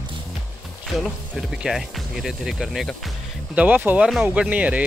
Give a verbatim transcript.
चलो फिर भी क्या है, धीरे धीरे करने का। दवा फवारना उगड़ नहीं है रे।